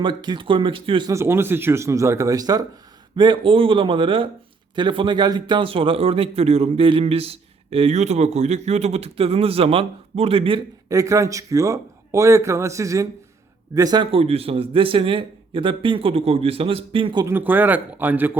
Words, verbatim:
kilit koymak istiyorsanız onu seçiyorsunuz arkadaşlar. Ve o uygulamaları telefona geldikten sonra, örnek veriyorum, diyelim biz e, YouTube'a koyduk. YouTube'u tıkladığınız zaman burada bir ekran çıkıyor. O ekrana sizin desen koyduysanız deseni ya da pin kodu koyduysanız pin kodunu koyarak ancak